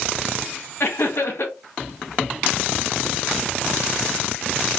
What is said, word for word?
(no speech)